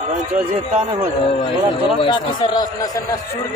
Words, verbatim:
जो जीता नहीं हो जाए